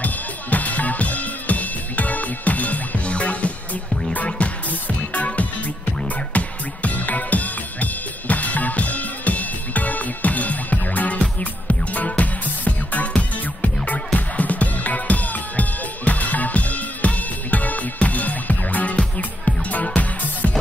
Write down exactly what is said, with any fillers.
(no speech)